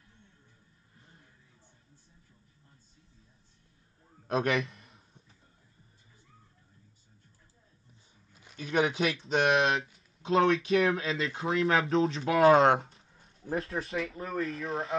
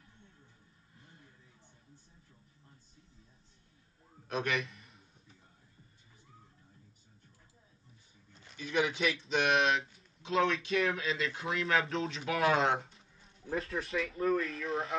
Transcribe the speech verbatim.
Okay. He's going to take the Chloe Kim and the Kareem Abdul-Jabbar. Mister Saint Louis, you're up.